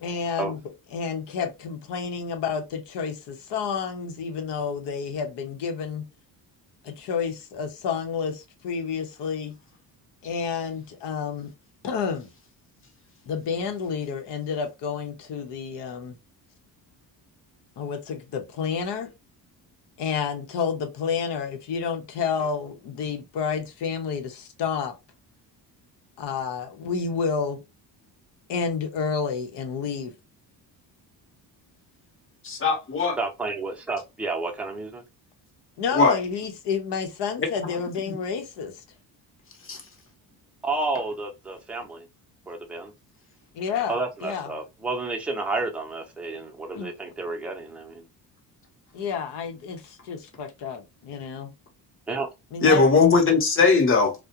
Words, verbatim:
and oh. and kept complaining about the choice of songs, even though they had been given a choice, a song list previously. And um, the band leader ended up going to the, um, oh, what's it, the planner, and told the planner, if you don't tell the bride's family to stop, uh, we will end early and leave. Stop what? Stop playing what? Stop, yeah, what kind of music? No, what? He's, he, my son said they were being racist. Oh, the, the family for the band? Yeah. Oh, that's messed yeah. up. Well, then they shouldn't have hired them if they didn't, what did they think they were getting? I mean. Yeah, I, it's just fucked up, you know? Yeah. I mean, yeah, but what were they saying, though?